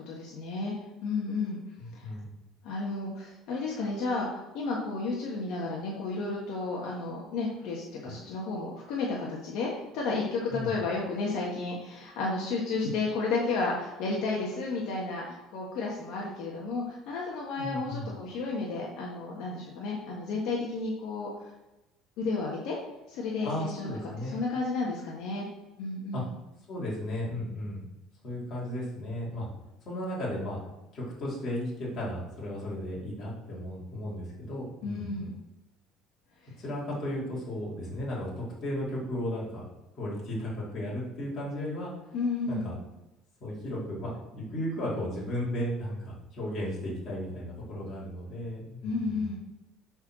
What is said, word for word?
ことですね。うんうん。あの、あれですかね、じゃあ、今こう YouTube 見ながらね、こう色々とあの、ね、プレイスっていうか、そっちの方も含めた形で、ただいっきょく例えばよくね、最近あの、集中してこれだけはやりたいですみたいなこうクラスもあるけれども、あなたの場合はもうちょっとこう広い目で、あの、なんでしょうかね、あの、全体的にこう腕を上げて、それでセッああ、そうションとかってそんですね。な感じなんですかね？うんうあ、ん。そうですね。うんうん。そういう感じですね。ま、そんな中で、ま、曲として弾けたら、それはそれでいいなって思う思うんですけど、うん、ふうん。ん。どちらかというとそうですね、なんか特定の曲をなんかクオリティ高くやるっていう感じよりは、うんうん。なんか、そう広く、ま、ゆくゆくはこう自分でなんか表現していきたいみたいなところがあるので、ううんうん。ん。